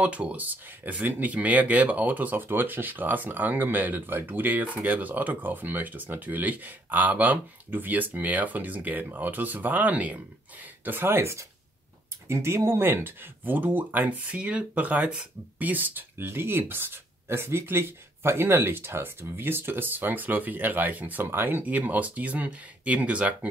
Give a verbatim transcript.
Autos. Es sind nicht mehr gelbe Autos auf deutschen Straßen angemeldet, weil du dir jetzt ein gelbes Auto kaufen möchtest natürlich, aber du wirst mehr von diesen gelben Autos wahrnehmen. Das heißt, in dem Moment, wo du ein Ziel bereits bist, lebst, es wirklich verinnerlicht hast, wirst du es zwangsläufig erreichen. Zum einen eben aus diesem eben gesagten